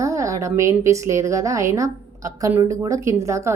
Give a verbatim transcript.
ఆడ main piece లేదు కదా, అయినా అక్కడ నుండి కూడా కింద దాకా